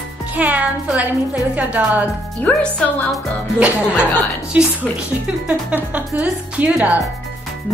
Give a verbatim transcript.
Cam, for letting me play with your dog. You are so welcome. Look at oh my god, she's so cute. Who's cuter?